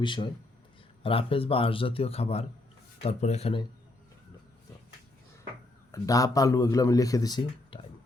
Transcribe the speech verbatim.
বিষয় রাফেজ বা আঁশ জাতীয় খাবার, তারপরে এখানে ডাব আলু এগুলো আমি লিখে দিছি।